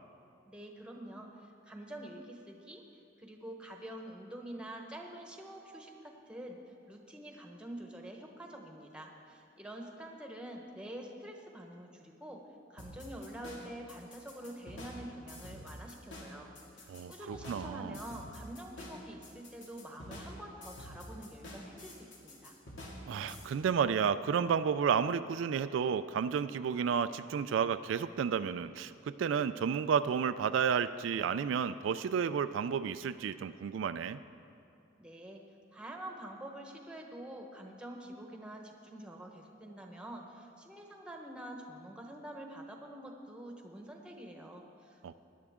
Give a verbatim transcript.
네, 그럼요. 감정 일기 쓰기, 그리고 가벼운 운동이나 짧은 심호흡 휴식 같은 루틴이 감정 조절에 효과적입니다. 이런 습관들은 뇌의 스트레스 반응을 줄이고 감정이 올라올 때 반사적으로 대응하는 경향을 완화시켜줘요. 어, 꾸준히 그렇구나. 실천하면 감정 기복이 있을 때도 마음을 한 번 더 바라보는 여유가 생길 수 있습니다. 아, 근데 말이야, 그런 방법을 아무리 꾸준히 해도 감정 기복이나 집중 저하가 계속된다면은 그때는 전문가 도움을 받아야 할지 아니면 더 시도해 볼 방법이 있을지 좀 궁금하네. 네, 다양한 방법을 시도해도 감정 기복이나 집중 저하가 계속된다면 심리 상담이나 전문가 상담을 받아보는 것도 좋은 선택이에요. 어,